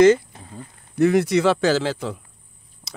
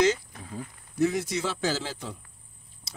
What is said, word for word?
definitiva permette